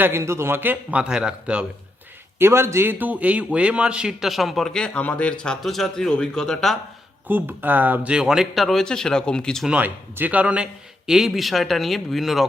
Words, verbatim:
এটা কিন্তু তোমাকে মাথায় রাখতে হবে। এবার যেহেতু এই ওএমআর শিটটা সম্পর্কে আমাদের ছাত্রছাত্রীর অভিজ্ঞতাটা খুব যে অনেকটা রয়েছে সেরকম কিছু নয়, যে কারণে এই বিষয়টা নিয়ে বিভিন্ন রকম